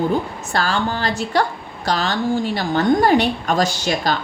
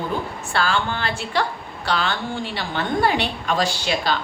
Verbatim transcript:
ಮೂರು ಸಾಮಾಜಿಕ ಕಾನೂನಿನ ಮನ್ನಣೆ ಅವಶ್ಯಕ.